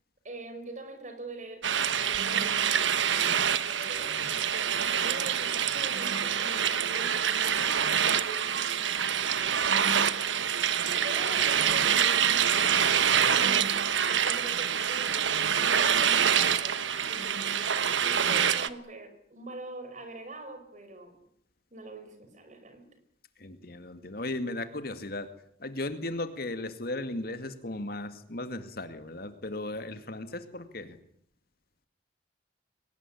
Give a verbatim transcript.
Em, yo también trato de leer como eh, autores españoles y también eh, autores latinoamericanos que em, como lo que tú mencionas antes, tienen como que un valor agregado, pero no lo indispensable realmente. Entiendo, entiendo. Oye, me da curiosidad. Yo entiendo que el estudiar el inglés es como más, más necesario, ¿verdad? Pero el francés, ¿por qué?